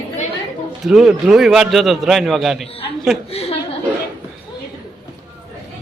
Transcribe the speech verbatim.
ધ્રુવ ધ્રુવી વાત જોતો ત્રણ વાગ્યાની.